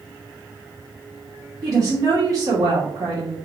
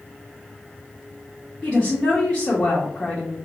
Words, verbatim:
He doesn't know you so well, cried